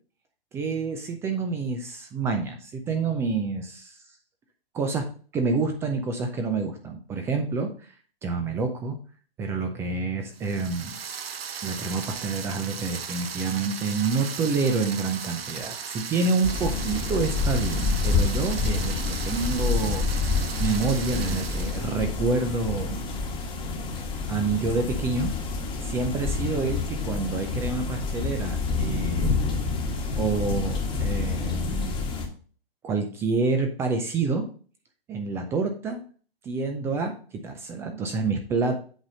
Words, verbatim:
Que sí tengo mis mañas, sí tengo mis cosas que me gustan y cosas que no me gustan. Por ejemplo, llámame loco, pero lo que es em, la crema pastelera es algo que definitivamente no tolero en gran cantidad. Si tiene un poquito está bien, pero yo desde que tengo memoria, desde que recuerdo a mí yo de pequeño, siempre he sido el que cuando hay crema pastelera eh, o eh, cualquier parecido en la torta, tiendo a quitársela. Entonces mis platos,